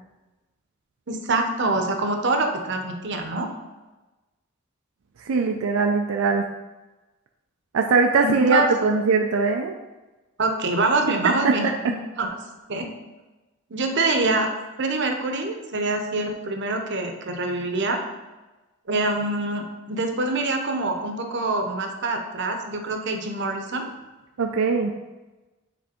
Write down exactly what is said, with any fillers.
Exacto, o sea, como todo lo que transmitía, ¿no? Sí, literal, literal. Hasta ahorita sí iría a tu Entonces, concierto, ¿eh? okey, vamos bien, vamos bien. Vamos, okey. Yo te diría, Freddie Mercury sería así el primero que que reviviría. Em, después me iría como un poco más para atrás, yo creo que Jim Morrison. Okey.